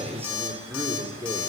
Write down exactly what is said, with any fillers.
and it grew his gaze.